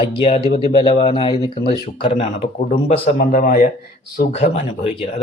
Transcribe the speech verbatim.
ഭാഗ്യാധിപതി ബലവാനായി നിൽക്കുന്നത് ശുക്രനാണ്. അപ്പോൾ കുടുംബ സംബന്ധമായ സുഖം അനുഭവിക്കുക.